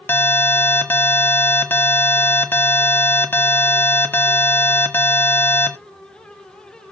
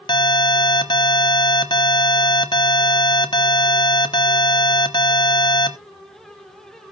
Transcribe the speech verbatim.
(no speech)